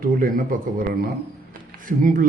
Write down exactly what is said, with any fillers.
டூலில் என்ன பார்க்க போகிறோன்னா சிம்பிளாக